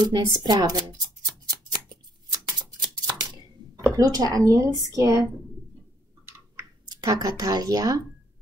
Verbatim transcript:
trudne sprawy. Klucze anielskie, taka talia.